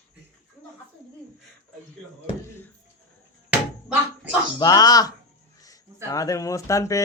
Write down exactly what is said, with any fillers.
বাহ বাহ আমাদের মোস্তান পেয়ে